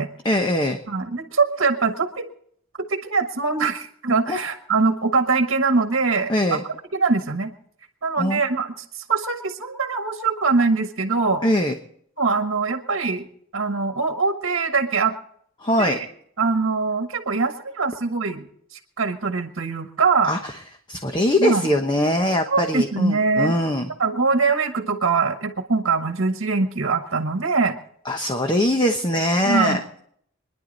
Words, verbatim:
ええ、えはい。で、ちょっとやっぱトピック的にはつまんないが、あの、お堅い系なのえ、で、あ、おええ、堅い系なんですよね。なので、あ、まあ、ちょっと正直そんなに面白くはないんですけど、えもえ、うあの、やっぱり、あの、お大手だけあっはい。て、あの、結構休みはすごいしっかり取れるというあ、か、それいいですようん、ね。やっぱり。そうですうん、うね。なんん。かゴールデンウィークとかは、やっぱ今回もじゅういち連休あったので、あ、それいいですうん、ね。